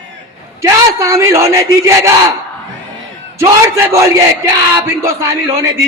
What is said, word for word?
क्या शामिल होने दीजिएगा? जोर से बोलिए, क्या आप इनको शामिल होने दीजिए?